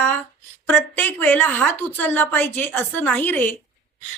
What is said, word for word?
प्रत्येक वेळेला हात उचलला पाहिजे असं नाही रे.